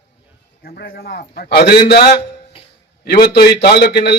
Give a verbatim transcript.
ಅದರಿಂದ ಇವತ್ತು ಈ ತಾಲೂಕಿನಲ್ಲಿ